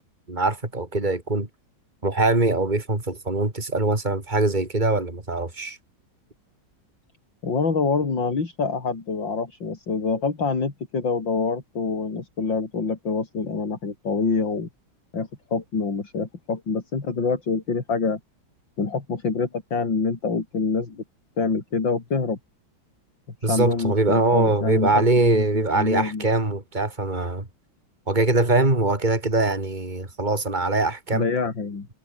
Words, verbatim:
أنا عارفك أو كده يكون محامي أو بيفهم في القانون، تسأله مثلا في حاجة زي كده ولا ما تعرفش؟ وانا دورت معليش لا حد ما اعرفش، بس دخلت على النت كده ودورت، والناس كلها بتقول لك وصل الامانه حاجه قويه وهياخد حكم ومش هياخد حكم. بس انت دلوقتي قلت لي حاجه من حكم خبرتك، يعني ان انت قلت الناس بتعمل كده وبتهرب، مفيش بالظبط، عندهم هو بيبقى مشكله خالص اه يعني، بيبقى وحتى الناس عليه بيبقى عليه بتسلم. أحكام وبتاع، فما هو كده كده فاهم، هو كده كده يعني خلاص أنا عليا أحكام. بياعها يعني.